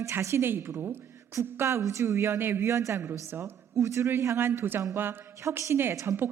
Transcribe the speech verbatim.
자신의 입으로 국가우주위원회 위원장으로서 우주를 향한 도전과 혁신의 전폭